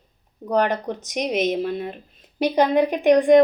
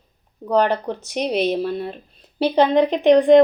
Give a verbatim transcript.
గోడ కుర్చీ వేయమన్నారు. మీకు అందరికీ తెలిసే